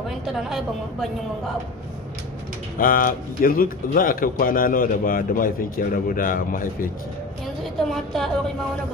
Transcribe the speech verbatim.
a yanzu za a kai kwana nawa da ba da mahaifinki ya rabu da mahaifiyarki yanzu ita ma ta aure ma wani